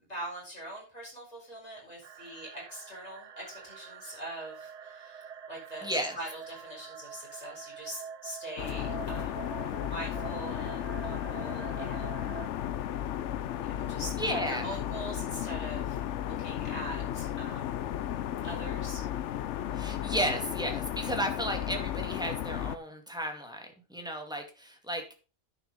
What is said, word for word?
balance your own personal fulfillment with the external expectations of, like, the Yes. societal definitions of success. You just stay, um, mindful and humble and you know, just hit your Yeah. own goals instead of looking at, um, others. Yes, yes, because I feel like everybody has their own timeline, you know, like like